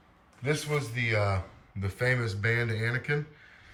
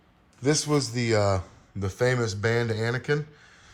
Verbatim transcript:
This was the uh, the famous band Anakin.